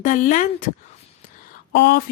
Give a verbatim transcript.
The length of